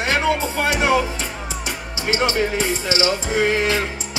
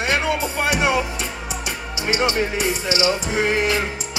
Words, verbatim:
I know I'm gonna find out. Me don't believe the love real.